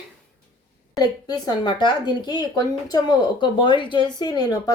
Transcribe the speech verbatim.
Leg piece అనమాట. దీనికి కొంచెము ఒక బాయిల్ చేసి నేను